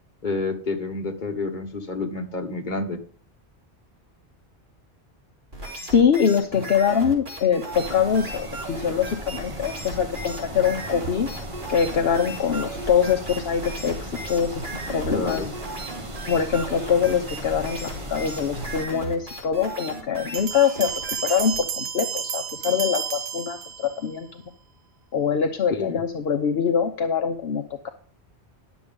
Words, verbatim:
eh, tiene un deterioro en su salud mental muy grande. Sí, y los que quedaron eh, tocados fisiológicamente, o sea, que contrajeron COVID, que quedaron con los, todos estos side effects y todos estos problemas, por ejemplo, todos los que quedaron afectados de los pulmones y todo, como que nunca se recuperaron por completo, o sea, a pesar de las vacunas, el tratamiento o el hecho de que hayan sobrevivido, quedaron como tocados.